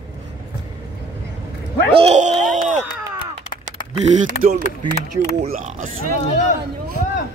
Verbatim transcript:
Oh! Betul, pinche golazo.